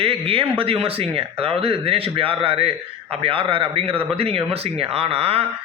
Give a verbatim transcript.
Game பற்றி விமர்சிங்க. அதாவது தினேஷ் இப்படி ஆடுறாரு அப்படி ஆடுறாரு அப்படிங்கிறத பற்றி நீங்கள் விமர்சிங்க. ஆனால்